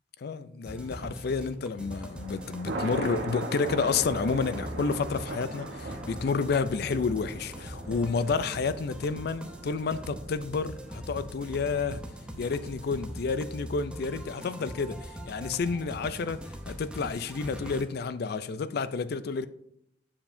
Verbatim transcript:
اه لان حرفيا انت لما بت بتمر ب- كده كده اصلا عموما يعني كل فتره في حياتنا بيتمر بيها بالحلو والوحش، ومدار حياتنا تما طول ما انت بتكبر هتقعد تقول يا يا ريتني كنت يا ريتني كنت يا ريتني، هتفضل كده. يعني سن عشرة هتطلع عشرين هتقول يا ريتني عندي عشرة، تطلع ثلاثين هتقول